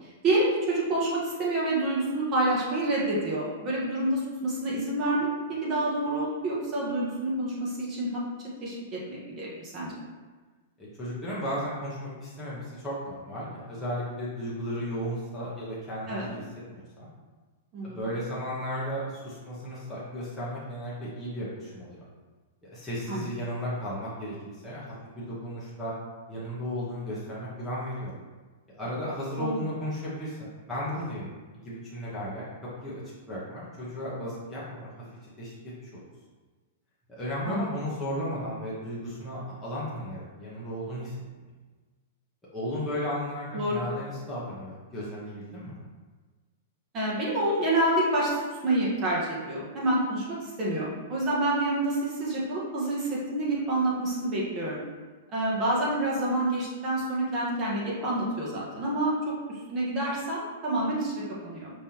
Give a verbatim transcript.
Diyelim ki çocuk konuşmak istemiyor ve duygusunu paylaşmayı reddediyor. Böyle bir durumda susmasına izin vermek mi peki daha doğru olur yoksa duygusunu konuşması için hafifçe teşvik etmek mi gerekir sence? E, çocukların bazen konuşmak istememesi çok normal. Özellikle duyguları yoğunsa ya da kendini Evet. iyi hissetmiyorsa. Hı E, hı. Böyle zamanlarda susmasına saygı göstermek genellikle iyi bir yaklaşım oluyor. Ya, sessizce Anladım. yanında kalmak gerekirse hafif bir dokunuşla yanında olduğunu göstermek güven veriyor. E, arada hazır olduğunda Anladım. konuşabilirsin. Ben buradayım gibi cümlelerle kapıyı açık bırakmak çocuğa baskı yapmadan hafifçe teşvik etmiş olursun. E, önemli olan onu Anladım. zorlamadan ve duygusuna a- alan tanıyarak yanında olduğunu hissettirmek. E, oğlun böyle anlarda Doğru. genelde nasıl davranıyor? Gözlemleyebildin mi? Eee, benim oğlum genelde ilk başta susmayı tercih ediyor. Hemen konuşmak istemiyor. O yüzden ben de yanında sessizce kalıp hazır hissettiğinde gelip anlatmasını bekliyorum. Eee, bazen de biraz zaman geçtikten sonra kendi kendine gelip anlatıyor zaten ama çok üstüne gidersem tamamen içine kapanıyor.